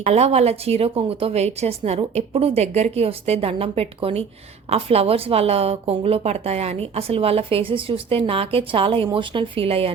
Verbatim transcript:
అలా వాళ్ళ చీర కొంగుతో వెయిట్ చేస్తున్నారు. ఎప్పుడు దగ్గరికి వస్తే దండం పెట్టుకొని ఆ ఫ్లవర్స్ వాళ్ళ కొంగులో పడతాయా అని. అసలు వాళ్ళ ఫేసెస్ చూస్తే నాకే చాలా ఎమోషనల్ ఫీల్ అయ్యాను.